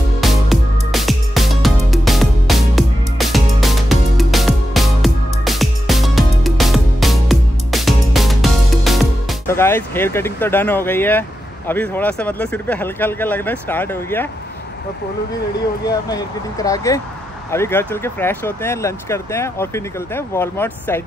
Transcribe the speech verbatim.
तो guys hair cutting तो done हो गई है। अभी थोड़ा सा मतलब सिर पे हल्का हल्का लगना स्टार्ट हो गया और पोलू भी रेडी हो गया अपना हेयर कटिंग करा के। अभी घर चल के फ्रेश होते हैं, लंच करते हैं और फिर निकलते हैं वॉलमार्ट साइकिल